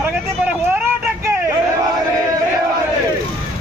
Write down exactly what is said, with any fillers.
ಪ್ರಗತಿಪರ ಹೋರಾಟಕ್ಕೆ